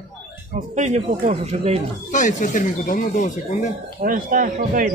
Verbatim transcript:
O pâine cu coșul și găina. Stai să termin cu domnul, două secunde. Ăsta și o găină.